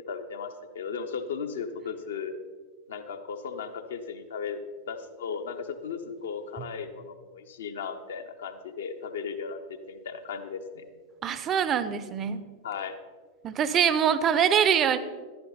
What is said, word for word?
食べてましたけど、でもちょっとずつちょっとずつなんかこうそんなんかけずに食べ出すと、なんかちょっとずつこう辛いものも美味しいなみたいな感じで食べれるようになってってみたいな感じですね。あ、そうなんですね。はい。私もう食べれるよう